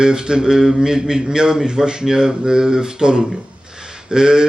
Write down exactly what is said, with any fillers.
w tym miałem mieć właśnie w Toruniu.